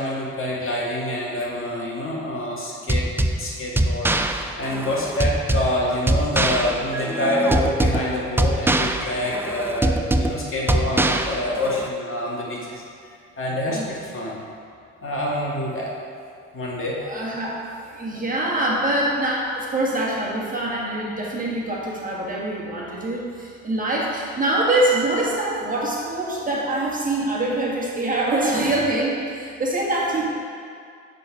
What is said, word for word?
like gliding and uh, you know uh, skate skateboard. And what's that called? You know the the guy over behind the boat and they drag uh, you know skateboard on the uh, ocean uh, on the beaches, and that's pretty fun. Uh, I want to do that one day. Uh, yeah, but now, of course that shall be fun, and you definitely got to try whatever you want to do in life. Nowadays, what is that water sports that I have seen? I don't know if it's A I or it's real name. They say that